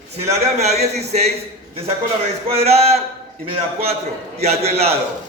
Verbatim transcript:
Si el área me da dieciséis, le saco la raíz cuadrada y me da cuatro y hallo el lado.